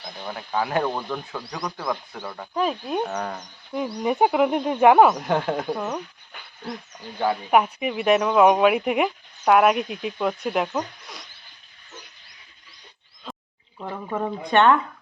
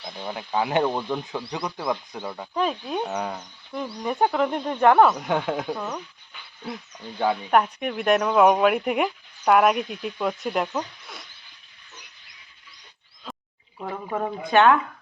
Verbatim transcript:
মানে মানে কানের ওজন সহ্য করতে পারতেছিল ওটা। তাই কি? হ্যাঁ। তুমি নেশা কোনোদিন তুমি জানো? আমি জানি। আজকে বিদায় নেবো বাবা বাড়ি থেকে, তার আগে কি কি করছি দেখো। গরম গরম চা,